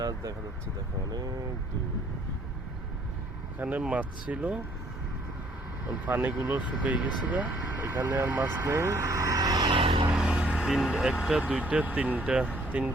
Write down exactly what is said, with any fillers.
গাছ দেখা যাচ্ছে, দেখো অনেক দূর। এখানে মাছ ছিল, পানিগুলো শুকিয়ে গেছে, এখানে আর মাছ নেই। তিন একটা দুইটা তিনটা তিন